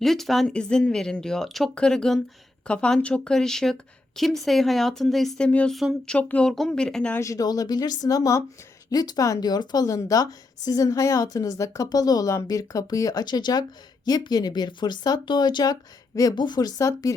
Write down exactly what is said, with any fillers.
Lütfen izin verin diyor. Çok kırgın, kafan çok karışık, kimseyi hayatında istemiyorsun, çok yorgun bir enerjide olabilirsin ama lütfen diyor falında sizin hayatınızda kapalı olan bir kapıyı açacak, yepyeni bir fırsat doğacak ve bu fırsat bir